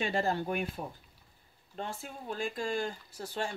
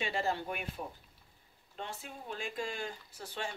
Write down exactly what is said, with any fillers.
that I'm going for. Donc si vous voulez que ce soit un